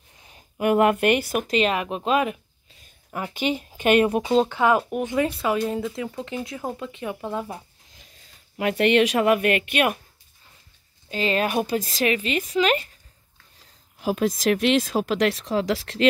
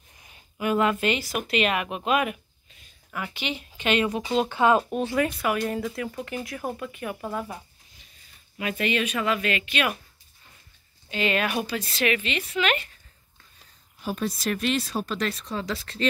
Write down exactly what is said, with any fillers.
Eu lavei, soltei a água agora. Aqui, que aí eu vou colocar os lençóis. E ainda tem um pouquinho de roupa aqui, ó, pra lavar. Mas aí eu já lavei aqui, ó. É a roupa de serviço, né? Roupa de serviço, roupa da escola das crianças.